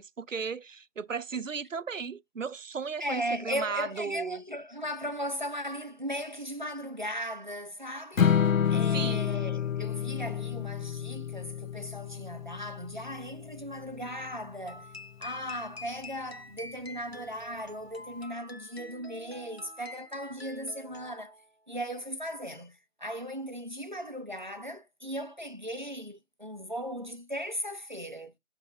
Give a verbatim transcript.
porque eu preciso ir também. Meu sonho é conhecer é, Gramado. Eu, eu peguei uma, uma promoção ali meio que de madrugada, sabe? É, eu vi ali umas dicas que o pessoal tinha dado de, ah, entra de madrugada, ah, pega determinado horário ou determinado dia do mês, pega tal dia da semana. E aí eu fui fazendo. Aí eu entrei de madrugada e eu peguei um voo de terça-feira.